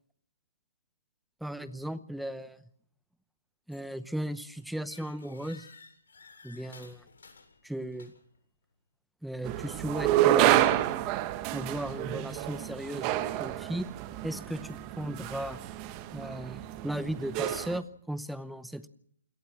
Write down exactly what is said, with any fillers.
Par exemple, euh, euh, tu as une situation amoureuse, ou bien tu, euh, tu souhaites euh, avoir une relation sérieuse avec une fille. Est-ce que tu prendras euh, l'avis de ta sœur concernant cette